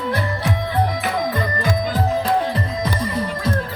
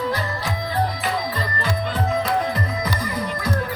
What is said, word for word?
(no speech)